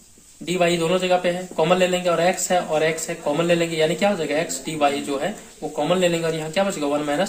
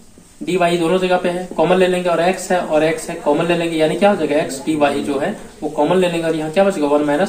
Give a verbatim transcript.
D Y दोनों जगह पे है, कॉमन ले लेंगे, और एक्स है और एक्स है कॉमन ले लेंगे, यानी क्या हो जाएगा एक्स डी वाई जो है वो कॉमन ले लेंगे, और यहाँ क्या बचेगा वन माइनस